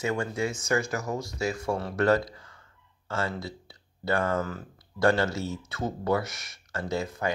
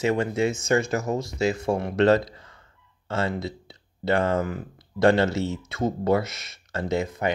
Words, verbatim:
say when they searched the house, they found blood and um, Donnelly toothbrush, and they find